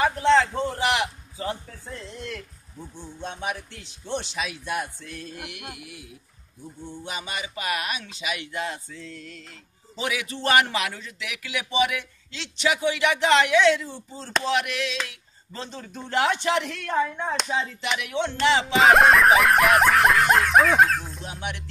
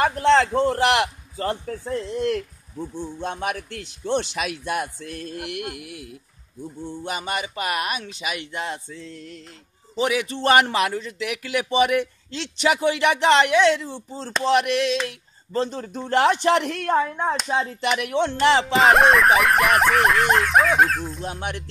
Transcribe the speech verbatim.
পাগলা ঘোড়া চলতেছে, বুবু আমার ডিস্কো সাইজাছে, বুবু আমার পাং সাইজাছে। ওরে জুয়ান মানুষ দেখলে পরে ইচ্ছা কইরা গায়ের উপর পরে, বন্ধুর দুলা শাড়ি আয়না শাড়ি তারে ওন্না পারে, বুবু আমার